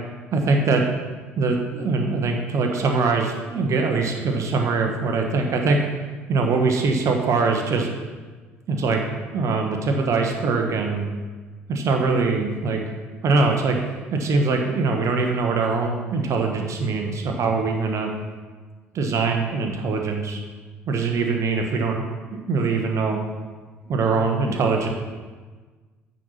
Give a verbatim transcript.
I think that the, I think to like summarize, get, at least give a summary of what I think. I think, you know, what we see so far is just, it's like um, the tip of the iceberg, and it's not really like, I don't know, it's like, it seems like, you know, we don't even know what our own intelligence means, so how are we going to design an intelligence? What does it even mean if we don't really even know what our own intelligent